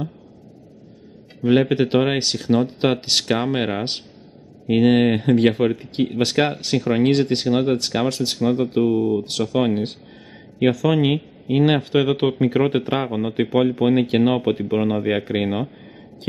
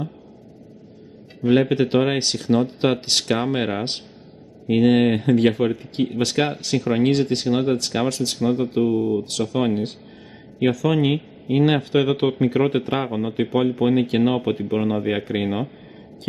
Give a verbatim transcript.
Βλέπετε τώρα η συχνότητα της κάμερας είναι διαφορετική. Βασικά συγχρονίζεται η συχνότητα της κάμερας με τη συχνότητα του, της οθόνης. Η οθόνη είναι αυτό εδώ το μικρό τετράγωνο, το υπόλοιπο είναι κενό από ό,τι μπορώ να διακρίνω.